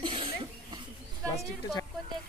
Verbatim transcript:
প্লাস্টিকটা